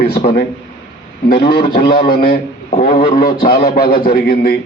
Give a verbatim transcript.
తీసుకొని నెల్లూరు జిల్లాలోనే కోవూరులో చాలా బాగా జరిగింది.